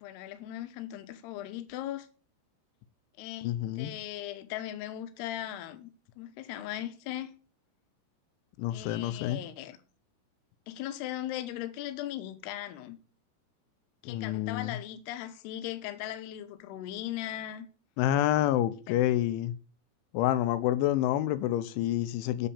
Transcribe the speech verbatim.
Bueno, él es uno de mis cantantes favoritos. Ujú. Este, también me gusta, ¿cómo es que se llama este? No sé, no sé. Eh, es que no sé de dónde, yo creo que él es dominicano, que canta Mm, baladitas así, que canta la bilirrubina, Ah, que ok. can- Bueno, no me acuerdo del nombre, pero sí, sí sé quién.